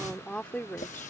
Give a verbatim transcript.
Um, awfully rich.